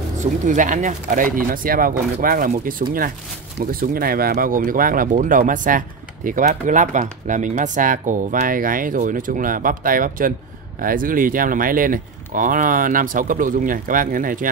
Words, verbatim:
Súng thư giãn nhá. Ở đây thì nó sẽ bao gồm cho các bác là một cái súng như này, một cái súng như này và bao gồm cho các bác là bốn đầu massage. Thì các bác cứ lắp vào là mình massage cổ, vai, gáy rồi nói chung là bắp tay, bắp chân. Đấy, giữ lì cho em là máy lên này. Có năm sáu cấp độ rung này. Các bác nhấn này cho em.